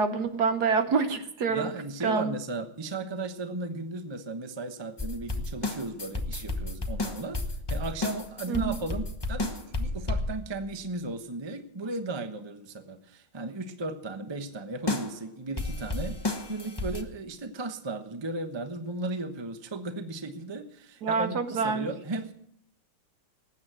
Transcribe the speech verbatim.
Ya bunu ben de yapmak istiyorum Ya şey var kıskandım. mesela iş arkadaşlarımla gündüz mesela mesai saatlerinde birlikte çalışıyoruz böyle iş yapıyoruz onlarla. E, akşam Hı hadi ne hı. yapalım? Hadi bir ufaktan kendi işimiz olsun diye buraya dahil oluyoruz bu sefer. Yani üç dört tane beş tane yapabilirsek bir iki tane günlük böyle e, işte tasklardır, görevlerdir bunları yapıyoruz. Çok garip bir şekilde. Ya o Ya çok mutlu seviyor. güzelmiş. Hem